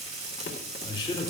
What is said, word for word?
I should have